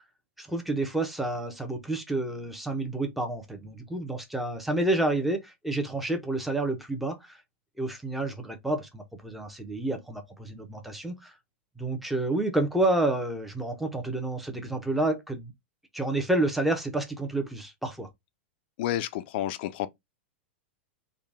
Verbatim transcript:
Je trouve que des fois ça ça vaut plus que cinq mille bruts par an, en fait. Donc du coup, dans ce cas ça m'est déjà arrivé et j'ai tranché pour le salaire le plus bas et au final, je regrette pas parce qu'on m'a proposé un C D I, après on m'a proposé une augmentation. Donc heu, oui, comme quoi, heu, je me rends compte en te donnant cet exemple-là que qu'en effet le salaire, c'est pas ce qui compte le plus, parfois. Ouais, je comprends, je comprends.